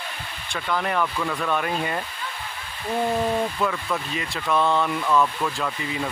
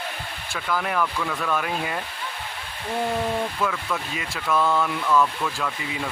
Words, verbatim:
चट्टानें आपको नज़र आ रही हैं, ऊपर तक ये चट्टान आपको जाती हुई नजर